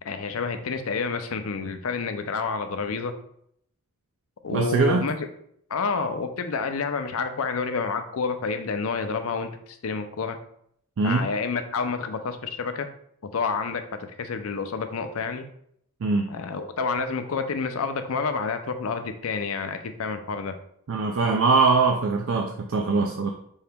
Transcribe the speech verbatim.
يعني هي شبه التنس تقريبا، بس الفرق انك بتلعبها على ترابيزه بس كده؟ وماشي. اه، وبتبدا اللعبه مش عارف، واحد هو اللي يبقى معاك كوره فيبدا ان هو يضربها وانت بتستلم الكوره. امم. فيا اما تحاول ما تخبطهاش في الشبكه وتقع عندك فتتحسب للي قصادك نقطه يعني. امم. آه وطبعا لازم الكوره تلمس ارضك مره بعدها تروح الارض التاني، يعني اكيد فاهم الحوار ده. انا فاهم، اه اه افتكرتها افتكرتها خلاص اه.